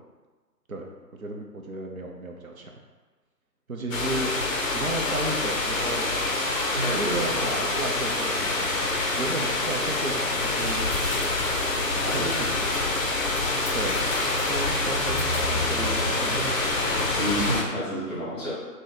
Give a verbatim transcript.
对，我觉得我觉得没有没有比较强，尤其是你看他交易者之后，还是有很大的跳动，有点跳动过来，还是对，从从从从开始就往下。